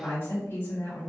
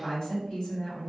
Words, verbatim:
five cent piece in that one